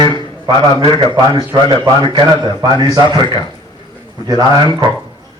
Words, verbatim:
Pan America, pan Australia, pan Canada, pan East Africa. Kujelahan kok.